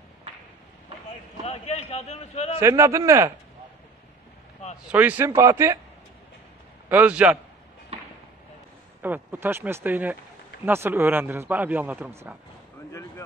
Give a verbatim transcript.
Ya genç adını söyle. Senin adın ne? Fatih. Soy isim Fatih Özcan. Evet, bu taş mesleğini nasıl öğrendiniz? Bana bir anlatır mısın abi? Öncelikle